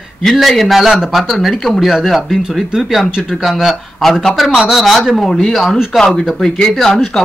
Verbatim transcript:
இல்ல என்னால அந்த படத்துல நடிக்க முடியாது அப்படின்னு சொல்லி திருப்பி அனுப்பிச்சிட்டு இருக்காங்க. அதுக்கப்புறமா தான் ராஜமௌலி அனுஷ்கா கிட்ட போய் கேட்டு அனுஷ்கா